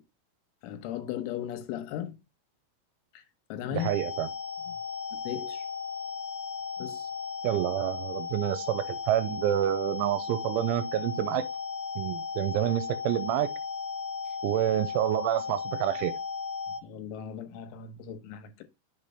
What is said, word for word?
آه، تقدر ده وناس لأ. ده فتمام، حقيقة فعلا. ما اتضايقتش بس. يلا، ربنا ييسر لك الحال. آه، انا مبسوط والله ان انا اتكلمت معاك. من زمان نفسي اتكلم معاك، وان شاء الله بقى اسمع صوتك على خير. والله انا كمان اتبسطت ان احنا اتكلمنا.